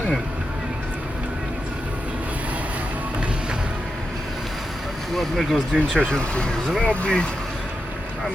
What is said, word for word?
Ładnego zdjęcia się tu nie zrobi.